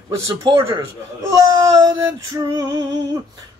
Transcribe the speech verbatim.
with supporters loud and true.